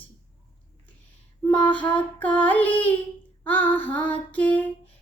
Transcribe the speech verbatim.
महाकाली आहा के